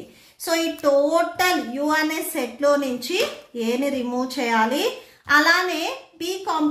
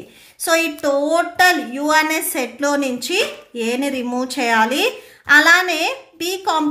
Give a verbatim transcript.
So ఈ total you అనే సెట్లో నుంచి ఏని రిమూవ్ చేయాలి. అలానే బి కాంప్లెక్స్